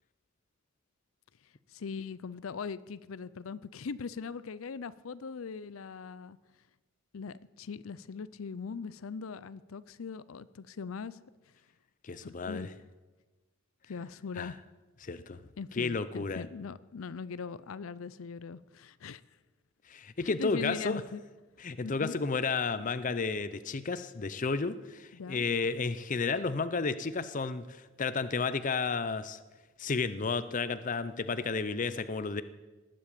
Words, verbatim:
Sí, completado. Oye, que- que- per- perdón, porque impresionado porque acá hay una foto de la, la, chi, la Sailor Chibimun besando al Tóxido o Tóxido Max. Que su Uy, padre. qué basura. Ah, cierto. En Qué fin, en fin, locura. no, no, no quiero hablar de eso, yo creo. Es que en todo caso, Definitivamente. en todo caso, Ujú. como era manga de, de chicas, de shoujo, ¿Ya? eh, en general los mangas de chicas son, tratan temáticas, si bien no tratan temáticas de violencia como los de